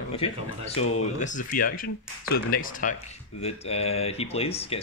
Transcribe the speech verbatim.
Okay, so this is a free action. So the next attack that uh, he plays gets